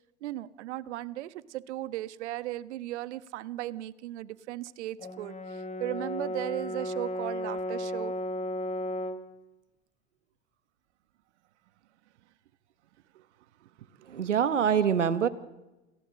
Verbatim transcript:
No, no, not one dish. It's a two dish where it'll be really fun by making a different states food. You remember there is a show called Laughter Show. Yeah, I remember.